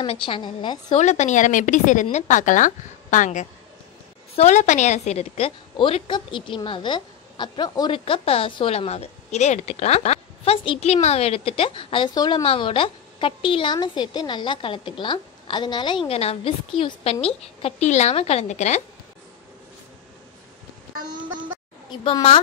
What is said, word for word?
நம்ம சேனலில் சோள பணியாரம் எப்படி செய்கிறதுன்னு பார்க்கலாம் வாங்க. சோள பணியாரம் செய்கிறதுக்கு ஒரு கப் இட்லி மாவு அப்புறம் ஒரு கப் சோள மாவு இதை எடுத்துக்கலாம். ஃபர்ஸ்ட் இட்லி மாவு எடுத்துகிட்டு அதை சோள மாவோட கட்டி இல்லாமல் சேர்த்து நல்லா கலந்துக்கலாம். அதனால் இங்கே நான் விஸ்க் யூஸ் பண்ணி கட்டி இல்லாமல் கலந்துக்கிறேன். இப்போ மாவு